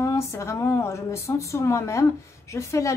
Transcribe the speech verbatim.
C'est vraiment, je me centre sur moi-même. Je fais la